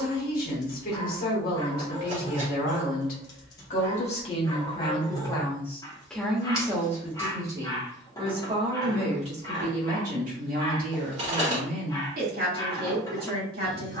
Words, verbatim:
Tahitians, fitting so well into the beauty of their island, gold of skin and crowned with flowers, carrying themselves with dignity, were as far removed as could be imagined from the idea of hating men. "Yes, Captain Kidd," returned Captain